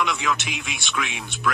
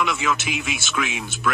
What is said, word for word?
One of your T V screens breaks.